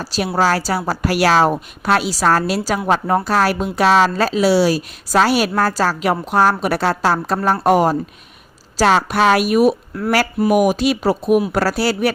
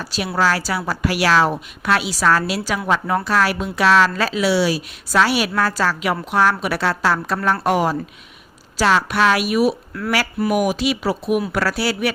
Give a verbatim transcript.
เชียงรายจังหวัดพะเยาภาคอีสานเน้นจังหวัดหนองคายบึงกาฬและเลยสาเหตุมาจากหย่อมความกดอากาศต่ำกำลังอ่อนจากพายุแมกโมที่ปกคลุมประเทศเวียด